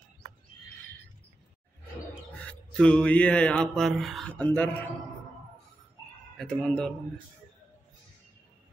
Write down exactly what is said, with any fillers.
तो ये है यहाँ पर अंदर एतमान दौर में।